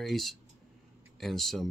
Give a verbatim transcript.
and some